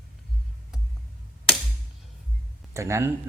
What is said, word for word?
จากนั้น